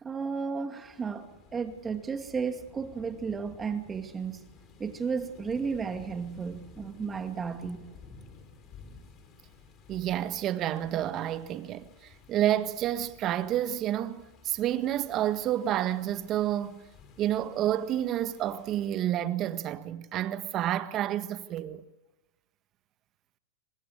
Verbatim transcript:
Uh, uh, it uh, just says cook with love and patience, which was really very helpful. Uh, my daddy. Yes, your grandmother, I think it. Let's just try this, you know. Sweetness also balances the, you know, earthiness of the lentils, I think, and the fat carries the flavor.